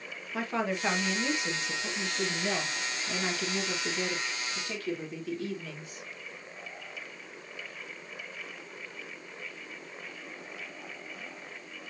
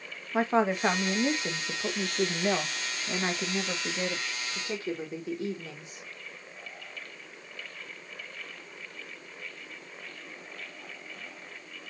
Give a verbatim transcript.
My father found me a nuisance and put me through the mill, and I could never forget it, particularly the evenings.